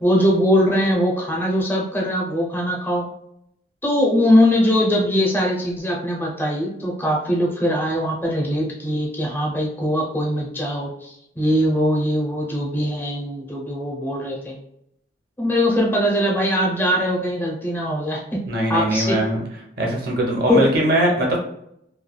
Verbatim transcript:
वो जो बोल रहे हैं वो खाना जो सर्व कर रहे हैं वो खाना खाओ। तो उन्होंने जो जब ये सारी चीजें आपने बताई तो काफी लोग फिर आए वहां पे रिलेट किए कि हाँ भाई गोवा कोई मत जाओ, ये वो ये वो जो भी हैं जो भी वो बोल रहे थे। तो मेरे को फिर पता चला भाई आप जा रहे हो कहीं गलती ना हो जाए नहीं नहीं नहीं, आपसे। मैं ऐसा सुनकर तुम, और बल्कि मैं मतलब